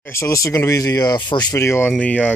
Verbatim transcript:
Okay, so this is going to be the uh, first video on the uh,